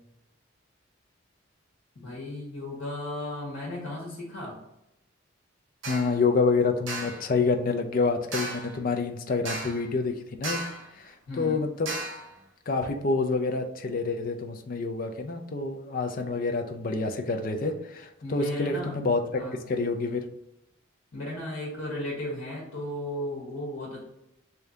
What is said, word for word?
भाई योगा मैंने कहाँ से सीखा। हाँ, योगा वगैरह तुम अच्छा ही करने लग गए हो आजकल। मैंने तुम्हारी इंस्टाग्राम पे वीडियो देखी थी ना, तो हम्म। मतलब काफ़ी पोज वगैरह अच्छे ले रहे थे तुम उसमें योगा के ना, तो आसन वगैरह तुम बढ़िया से कर रहे थे। तो इसके मेरे लिए ना तो तुमने बहुत अ, प्रैक्टिस करी होगी फिर। मेरे ना एक रिलेटिव हैं तो वो बहुत